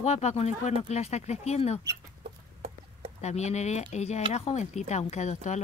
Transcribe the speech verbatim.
Guapa con el cuerno que la está creciendo. También ella era jovencita, aunque adoptó a los